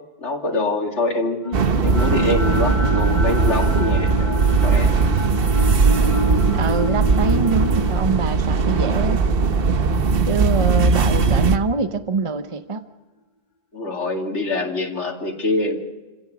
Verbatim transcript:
nấu có đồ thì thôi em muốn thì em lắp đồ mấy nấu nhẹ khỏe. Ừ, lắp mấy cho ông bà xài dễ, chứ đợi đợi nấu thì chắc cũng lười thiệt đó. Đúng rồi, đi làm về mệt này kia em.